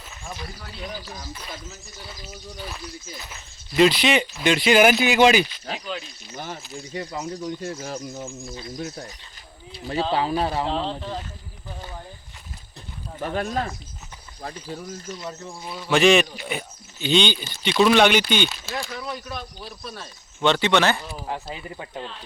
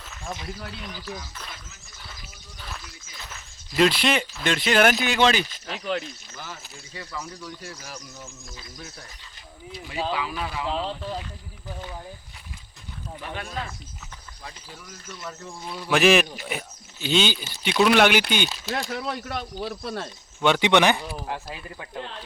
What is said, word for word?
दीडशे दीडशे घरांची एक वाडी एक वाडी दीडशे पावणे दोनशे उंदीर आहे म्हणजे पावना रावणा बघाल ना वाटी फिरून म्हणजे ही तिकडून लागली ती सर्व इकडं वर पण आहे वरती पण आहे हा साईद्री पट्टा